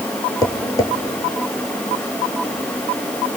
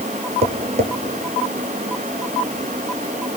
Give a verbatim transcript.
(no speech)